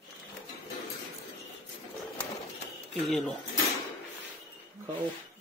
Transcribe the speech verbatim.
ये लो खाओ।